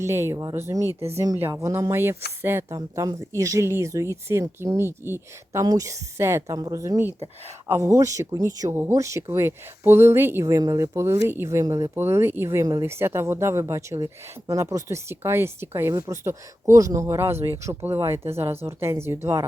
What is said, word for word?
Леєва, розумієте, земля, вона має все там, там і желізо, і цинк, і мідь, і там усе там, розумієте. А в горщику нічого. Горщик ви полили і вимили, полили і вимили, полили і вимили. Вся та вода, ви бачили, вона просто стікає, стікає. Ви просто кожного разу, якщо поливаєте зараз гортензію два рази,